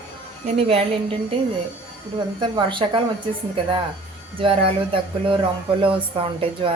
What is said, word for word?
నేను ఈవేళ ఏంటంటే ఇప్పుడు అంతా వర్షాకాలం వచ్చేసింది కదా, జ్వరాలు దగ్గులు రొంపలు వస్తూ ఉంటాయి. జ్వర